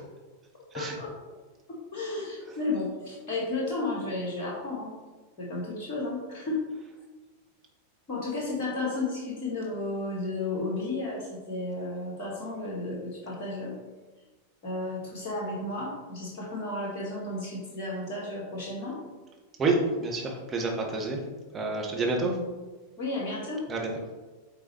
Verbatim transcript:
Mais bon, avec le temps, hein, je vais je vais apprendre, hein. C'est comme toute chose, hein. Bon, en tout cas, c'était intéressant de discuter de nos de nos hobbies, heu, c'était, heu, intéressant que de que tu partages, heu heu, tout ça avec moi. J'espère qu'on aura l'occasion d'en discuter davantage, heu, prochainement. Oui, bien sûr, plaisir partagé. Euh, je te dis à bientôt. Oui, à bientôt. À bientôt.